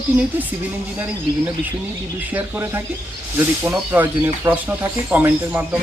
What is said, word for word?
প্রতিনিয়ত civil engineering বিভিন্ন বিষয় নিয়ে ভিডিও শেয়ার করে থাকি। যদি কোনো প্রয়োজনীয় প্রশ্ন থাকে কমেন্টের মাধ্যমে